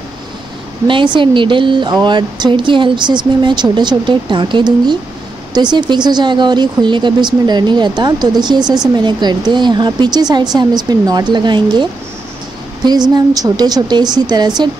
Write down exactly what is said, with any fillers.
मैं इसे नीडल और थ्रेड की हेल्प से इसमें मैं छोटे छोटे टाँके दूँगी तो इसे फिक्स हो जाएगा और ये खुलने का भी इसमें डर नहीं रहता। तो देखिए इस तरह से मैंने कर दिया। यहाँ पीछे साइड से हम इसमें नॉट लगाएंगे, फिर इसमें हम छोटे छोटे इसी तरह से